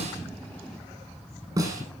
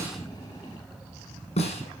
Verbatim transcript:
(no speech)